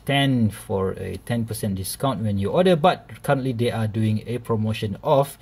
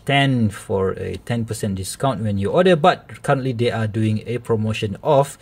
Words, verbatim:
ten for a ten percent discount when you order, but currently they are doing a promotion of